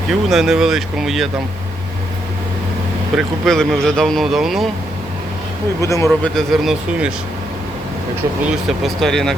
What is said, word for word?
КГУ на невеличкому є там. Прикупили ми вже давно-давно. Ну і будемо робити зерносуміш. Якщо вийде по старій